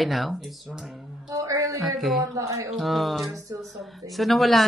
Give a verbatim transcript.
Now? It's right. Oh, earlier okay. The one that I opened, oh. There's still something. So nawala